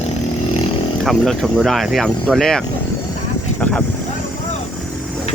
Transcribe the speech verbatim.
เข้ามาเลือกชมดูได้สยามตัวแรกนะครับ